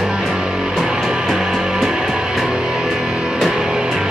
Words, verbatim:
(no speech)